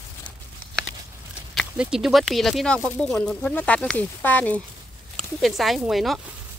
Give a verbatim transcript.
ได้กินอยู่เบิดปีแล้วพี่น้องพักบุ้งเหมือนเพิ่นมาตัดจังซี่ป้านี่มันเป็นสายห่วยเนาะ